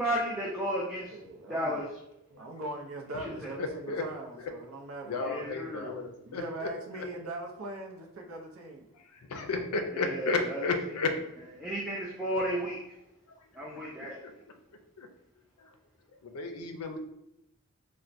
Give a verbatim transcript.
Party that go against Dallas. I'm going against Dallas every single time, so it don't matter. Y'all hate Dallas. You ever ask me if Dallas playing, just pick other teams. Yeah, anything to spoil their week, I'm with that. But they even